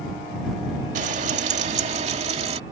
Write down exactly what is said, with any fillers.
(no speech)